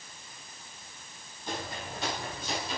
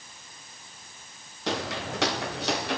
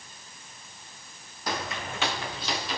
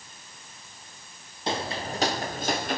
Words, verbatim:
(no speech)